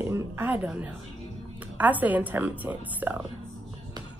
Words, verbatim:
And I don't know. I say intermittent, so